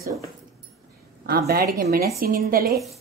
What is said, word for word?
ಆ ಬ್ಯಾಡಿಗೆ ಮೆಣಸಿನಿಂದಲೇ